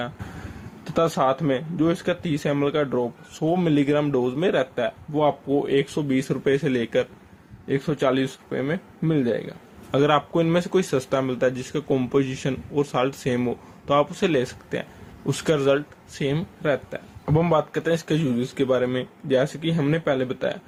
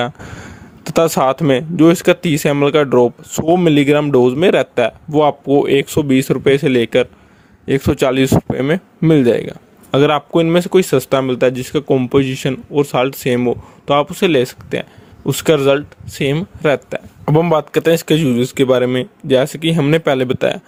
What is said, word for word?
तथा साथ में जो इसका तीस एम एल का ड्रॉप सौ मिलीग्राम डोज में रहता है वो आपको एक सौ बीस रुपये से लेकर एक सौ चालीस रुपये में मिल जाएगा। अगर आपको इनमें से कोई सस्ता मिलता है जिसका कॉम्पोजिशन और साल्ट सेम हो तो आप उसे ले सकते हैं, उसका रिजल्ट सेम रहता है। अब हम बात करते हैं इसके यूजेस के बारे में। जैसे कि हमने पहले बताया